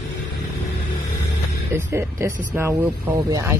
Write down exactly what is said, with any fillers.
Is it? This is now Will Probia. I